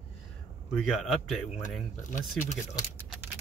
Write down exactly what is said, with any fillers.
We got update winning, but let's see if we can up